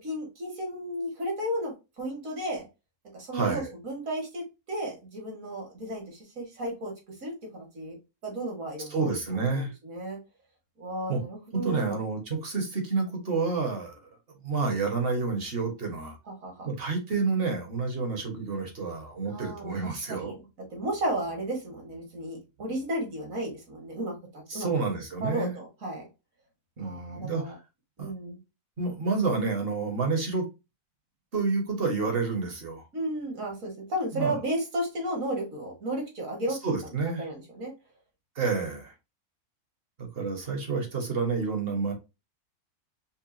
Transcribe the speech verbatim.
ピン金銭に触れたようなポイントで、なんかその要素を分解していって、自分のデザインとして再構築するっていう形がどの場合でもそうですね。ですね。わあ、なるもうほどね、あほど。の、直接的なことは、まあ、やらないようにしようっていうのは、ははは。もう大抵のね、同じような職業の人は思ってるとああ、思いますよ。確かに。だって模写はあれですもんね、別にオリジナリティはないですもんね。うまくたうまくそうなんですよね。変わろうと、はい。ああ、うん、だだからうあ、ん。ままずはね、あの、真似しろということは言われるんですよ。うん、あ、そうですね。多分それはまあ、ベースとしての能力を能力値を上げろってそういうですね。段階なんでしょうね。ええ。だから最初はひたすらね、いろんな、ま